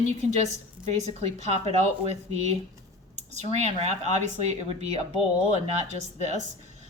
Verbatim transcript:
You can just basically pop it out with the saran wrap. Obviously it would be a bowl and not just this,